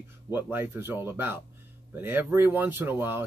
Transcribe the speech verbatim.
what life is all about. But every once in a while,